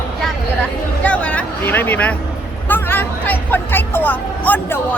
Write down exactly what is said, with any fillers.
ยากเลยนะยากไหมนะมีไหมมีไหมต้องอ่ะใกล้คนใกล้ตัว on the